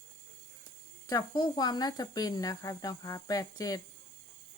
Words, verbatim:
จับคู่ความน่าจะเป็นนะคะพี่น้องคะแปดเจ็ด